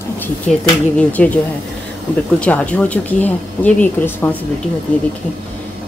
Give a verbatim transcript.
ठीक है, तो ये व्हीलचेयर जो है बिल्कुल चार्ज हो चुकी है। ये भी एक रिस्पॉन्सिबिलिटी होती है। देखिए